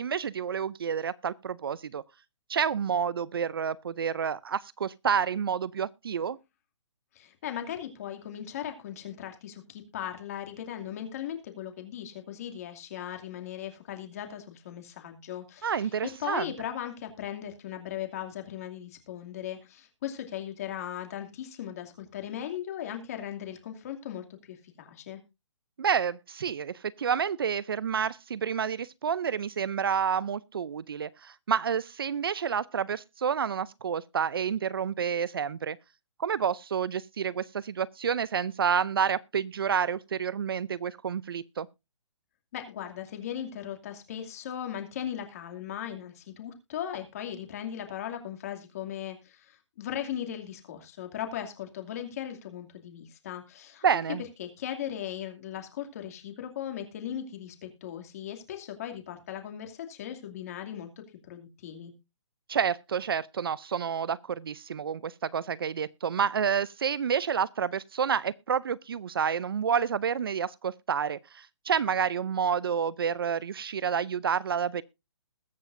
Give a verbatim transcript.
Invece ti volevo chiedere a tal proposito, c'è un modo per poter ascoltare in modo più attivo? Beh, magari puoi cominciare a concentrarti su chi parla, ripetendo mentalmente quello che dice, così riesci a rimanere focalizzata sul suo messaggio. Ah, E poi interessante. prova anche a prenderti una breve pausa prima di rispondere. Questo ti aiuterà tantissimo ad ascoltare meglio e anche a rendere il confronto molto più efficace. Beh, sì, effettivamente fermarsi prima di rispondere mi sembra molto utile, ma eh, se invece l'altra persona non ascolta e interrompe sempre, come posso gestire questa situazione senza andare a peggiorare ulteriormente quel conflitto? Beh, guarda, se vieni interrotta spesso, mantieni la calma innanzitutto e poi riprendi la parola con frasi come vorrei finire il discorso, però poi ascolto volentieri il tuo punto di vista, anche Bene. perché chiedere il- l'ascolto reciproco mette limiti rispettosi e spesso poi riporta la conversazione su binari molto più produttivi. Certo, certo, no, sono d'accordissimo con questa cosa che hai detto, ma, ehm, se invece l'altra persona è proprio chiusa e non vuole saperne di ascoltare, c'è magari un modo per riuscire ad aiutarla ad aprirsi